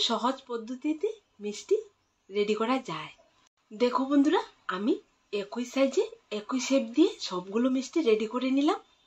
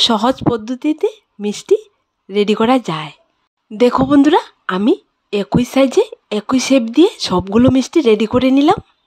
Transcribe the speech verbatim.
সহজ পদ্ধতিতে মিষ্টি রেডি করা যায়। দেখো বন্ধুরা, আমি একই সাইজে একই শেপ দিয়ে সবগুলো মিষ্টি রেডি করে নিলাম।